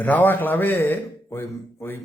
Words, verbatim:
রাওয়া ক্লাবে ওই ওই